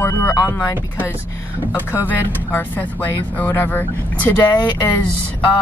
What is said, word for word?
We were online because of COVID, our fifth wave or whatever. Today is uh